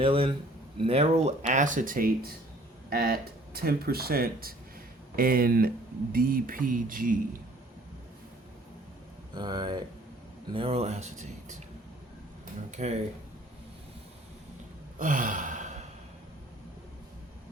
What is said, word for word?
Mineral acetate at ten percent in D P G. Alright, mineral acetate. Okay.